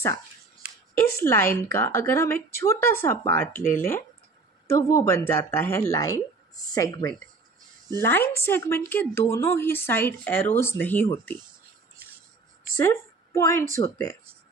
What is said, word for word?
साथ। इस लाइन का अगर हम एक छोटा सा पार्ट ले लें तो वो बन जाता है लाइन सेगमेंट। लाइन सेगमेंट के दोनों ही साइड एरोज नहीं होती, सिर्फ पॉइंट्स होते हैं।